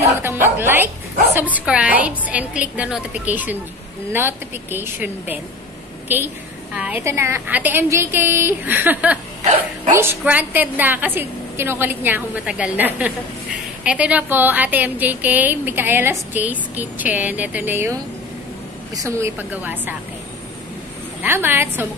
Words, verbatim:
kalimutang mag-like, subscribe, and click the notification notification bell. Okay? Uh, ito na, Ate M J K. Wish granted na kasi kinukulit niya akong matagal na. Ito na po, Ate M J K, Micaela's J's Kitchen. Ito na yung gusto mong ipagawa sa akin. Salamat. So,